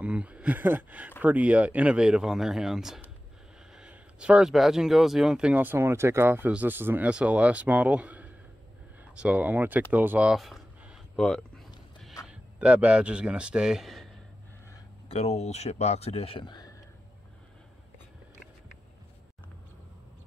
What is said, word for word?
um, pretty uh, innovative on their hands. As far as badging goes, the only thing else I want to take off is this is an S L S model. So I want to take those off, but that badge is going to stay. Good old shitbox edition.